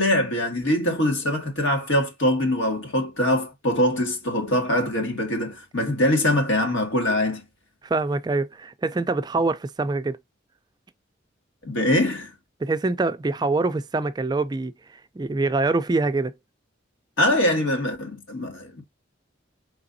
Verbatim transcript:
لعب يعني، ليه تاخد السمكة تلعب فيها في طاجن او تحطها في بطاطس، تحطها في حاجات غريبة كده؟ ما تديها لي سمكة يا عم اكلها عادي. فاهمك ايوه. تحس انت بتحور في السمكه كده. بايه؟ بتحس انت بيحوروا في السمكه، اللي هو بي... بيغيروا فيها كده. اه يعني ما ما ما